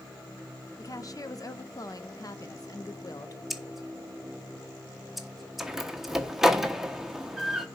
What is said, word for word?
The cashier was overflowing with happiness and goodwill towards